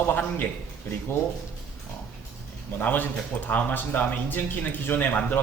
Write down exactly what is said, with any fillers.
서버 한 개, 그리고 어, 뭐 나머지는 됐고 다음 하신 다음에 인증키는 기존에 만들어